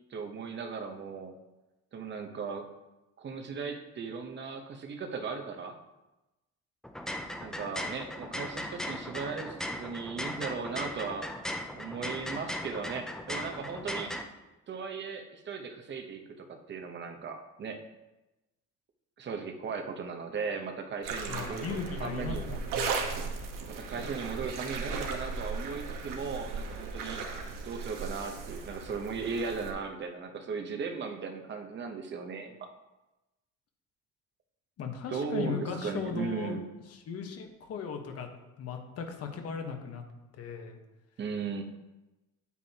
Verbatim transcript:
って思いながらも、でもなんか、この時代っていろんな稼ぎ方があるから、なんかね、まあ、会社一つに絞られずにいいんだろうなとは思いますけどね。でもなんか本当に、とはいえ一人で稼いでいくとかっていうのもなんかね、正直怖いことなので、また会社に戻るために、また会社に戻るためになるのかなとは思いつつも、なんか本当にどうしようかなっていう、なんかそれも嫌だなみたいな、なんかそういうジレンマみたいな感じなんですよね、今。まあ確かにどうですかね。昔ほどうん。終身雇用とか全く叫ばれなくなって、うん。